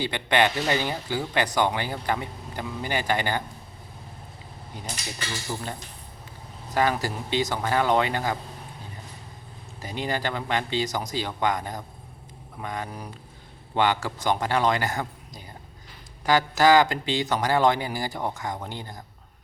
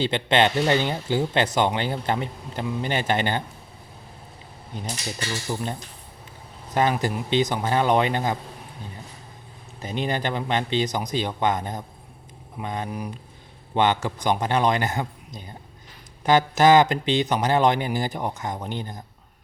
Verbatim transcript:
สี่แปดแปดหรืออะไรอย่างเงี้ยหรือแปดสองอะไรเงี้ยจำไม่จำไม่แน่ใจนะฮะนี่นะเกตทะลุซุ้มนะสร้างถึงปีสองพันห้าร้อยนะครับนี่นะแต่นี่น่าจะประมาณปีสองสี่กว่านะครับประมาณกว่าเกือบสองพันห้าร้อยนะครับนี่นะถ้าถ้าเป็นปีสองพันห้าร้อยเนี่ยเนื้อจะออกขาวกว่านี้นะครับ